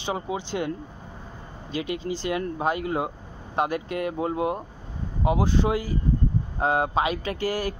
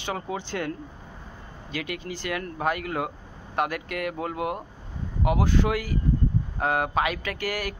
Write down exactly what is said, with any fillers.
install করছেন যে technician ভাইগুলো, তাদেরকে বলবো অবশ্যই পাইপটাকে